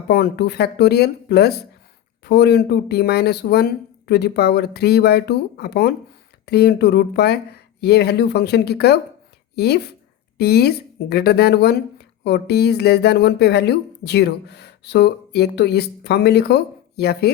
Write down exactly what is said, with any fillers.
Upon two factorial plus four into T minus one two the power three by two upon three into root पाए। ये value function की कब, if T is greater than one और T is less than one पे value zero. सो एक तो इस form में लिखो या फिर